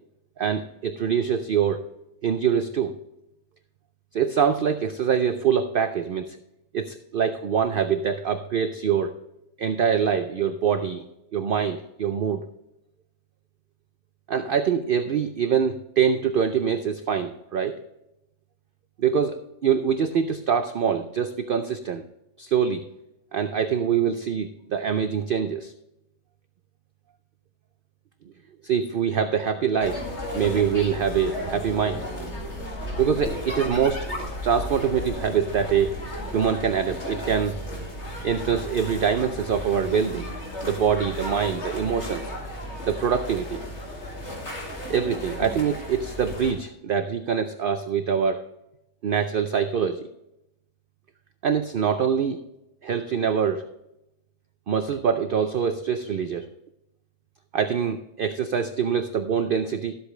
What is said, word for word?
and it reduces your injuries too. So it sounds like exercise is full of package, means it's like one habit that upgrades your entire life, your body, your mind, your mood. And I think every even ten to twenty minutes is fine, right? Because you, we just need to start small, just be consistent, slowly, and I think we will see the amazing changes. See, if we have the happy life, maybe we'll have a happy mind. Because it is most transformative habits that a human can adapt. It can influence every dimensions of our well-being, the body, the mind, the emotions, the productivity, everything. I think it, it's the bridge that reconnects us with our natural psychology. And it's not only helps in our muscles, but it also a stress reliever. I think exercise stimulates the bone density,